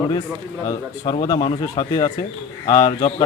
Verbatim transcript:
কংগ্রেস সর্বদা মানুষের সাথে আছে আর জব